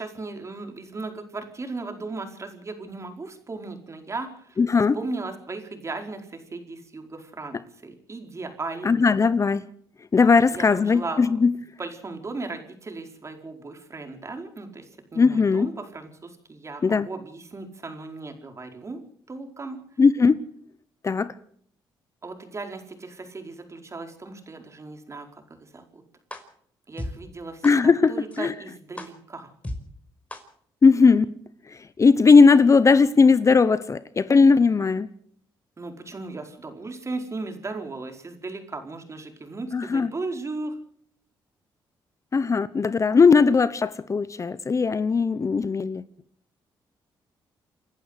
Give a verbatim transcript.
Щас не м, из многоквартирного дома с разбегу не могу вспомнить, но я Ага. вспомнила своих идеальных соседей с юга А Франции. Ага, Идеальные. давай. Давай, Я там рассказывай. жила в большом доме родителей своего бойфренда. Ну, то есть это не мой дом. Мгм. По-французски я Да. могу объясниться, но не говорю толком. Мгм. Так. А вот идеальность этих соседей заключалась в том, что я даже не знаю, как их зовут. Я их видела всегда только издалека. Мгм. И тебе не надо было даже с ними здороваться. Я правильно понимаю? Ну, почему? Я с удовольствием с ними здоровалась издалека. Можно же кивнуть, сказать: Ага. "Бонжур". Ага, да-да-да. Ну, надо было общаться, получается, и они не умели.